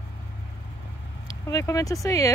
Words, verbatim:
Och vi kommer inte se